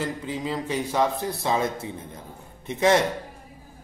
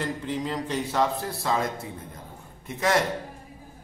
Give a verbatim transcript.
Premium के हिसाब से साढ़े तीन हजार हुआ। ठीक है।